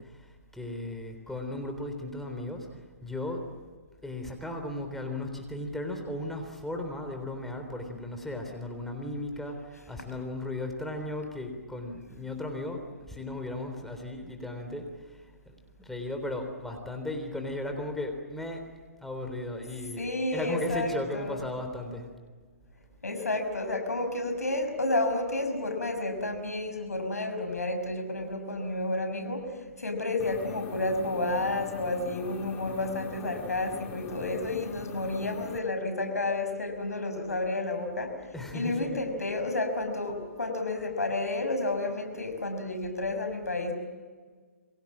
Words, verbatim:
que con un grupo distinto de amigos yo eh, sacaba como que algunos chistes internos o una forma de bromear, por ejemplo, no sé, haciendo alguna mímica, haciendo algún ruido extraño, que con mi otro amigo sí nos hubiéramos así literalmente reído, pero bastante, y con ello era como que me aburrido y sí, era como que ese choque me pasaba bastante. Exacto, o sea, como que uno tiene, o sea, uno tiene su forma de ser también y su forma de bromear. Entonces yo, por ejemplo, con mi mejor amigo siempre decía como puras bobadas o así, un humor bastante sarcástico y todo eso, y nos moríamos de la risa cada vez que alguno de los dos abría la boca. Y luego intenté, o sea, cuando, cuando me separé de él, o sea, obviamente cuando llegué otra vez a mi país,